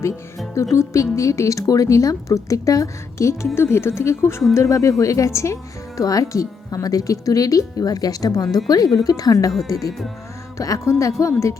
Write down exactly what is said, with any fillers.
তো টুথপিক দিয়ে টেস্ট করে নিলাম। প্রত্যেকটা কেক কিন্তু ভেতর থেকে খুব সুন্দরভাবে হয়ে গেছে। তো আর কি, আমাদের কেক তো রেডি। এবার গ্যাসটা বন্ধ করে এগুলোকে ঠান্ডা হতে দেব। তো এখন দেখো আমাদের